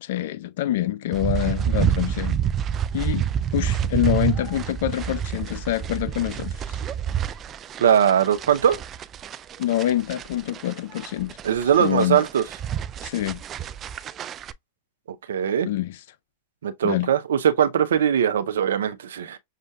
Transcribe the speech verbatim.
Sí, yo también, que va la otra opción. Y ush, el noventa punto cuatro por ciento está de acuerdo con nosotros. Claro, ¿cuánto? noventa punto cuatro por ciento. Ese es de los más noventa. Altos. Sí. Ok. Listo. Me toca. Dale. ¿Usted cuál preferiría? No, pues obviamente sí.